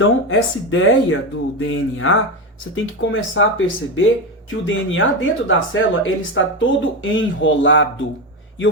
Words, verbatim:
Então, essa ideia do D N A, você tem que começar a perceber que o D N A dentro da célula, ele está todo enrolado.